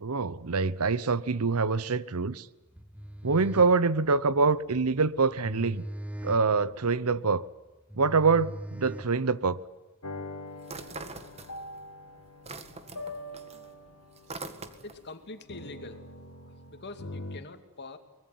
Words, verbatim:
Wow, like ice hockey do have a strict rules. Moving forward, if we talk about illegal puck handling, uh, throwing the puck, what about the throwing the puck? It's completely illegal because you cannot park